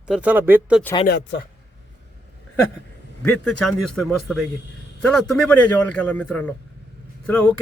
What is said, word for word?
तर चला बेत तर छान आहे आजचा बेत तर छान दिसतोय मस्तपैकी. चला तुम्ही पण या जेवायला केला मित्रांनो. चला ओके.